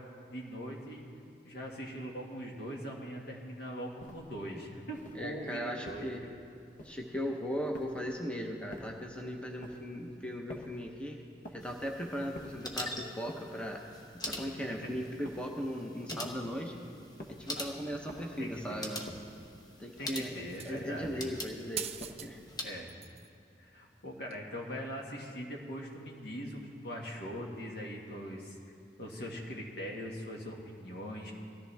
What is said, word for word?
de noite, já assistindo logo os dois, amanhã termina logo com dois. É, cara, eu acho que, acho que eu vou, vou fazer isso mesmo, cara. Eu tava pensando em fazer um filme, ver um filme aqui. Eu tava até preparando pra preparar pipoca pra. pra como que é, né? Um filme de pipoca no, no sábado à noite. É tipo aquela combinação perfeita, sabe? Tem que ter. É de lei, foi de lei. É. Pô, cara, então vai lá assistir, depois tu me diz o que tu achou, diz aí teus, os seus critérios, suas opiniões.